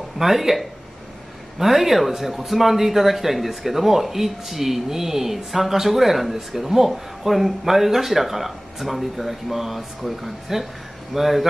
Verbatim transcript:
眉毛眉毛をですねこうつまんでいただきたいんですけども、いち、に、さん箇所ぐらいなんですけども、これ眉頭からつまんでいただきます。こういう感じですね。眉